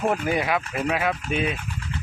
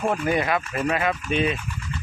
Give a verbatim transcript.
พูดนี่ครับเห็นไหมครับดี